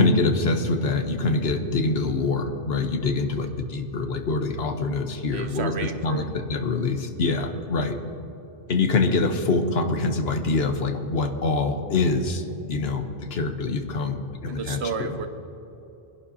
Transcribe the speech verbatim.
kind of get obsessed with that. You kind of get dig into the lore, right? You dig into like the deeper, like what are the author notes here? You What start was this reading more. comic that never released? Yeah, right. And you kind of get a full comprehensive idea of like what all is, you know, the character that you've come become The attached story of to. where